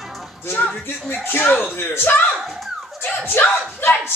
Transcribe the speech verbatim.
Dude, you're getting me killed here. Jump! Dude, jump!